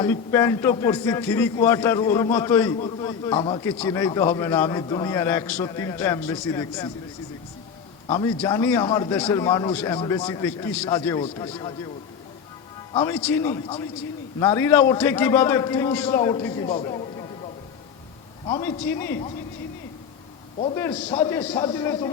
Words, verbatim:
আমি প্যান্টও পরছি three quarter, ওর মতোই। আমাকে চিনাইতে হবে না, আমি দুনিয়ার একশো তিনটা এমবেসি দেখছি। আমি জানি আমার দেশের মানুষ এমবেসিতে কি সাজে ওঠে, আমি চিনি। নারীরা ওঠে কিভাবে, পুরুষরা ওঠে কিভাবে, আমি চিনি। ওদের সাজে সাজলে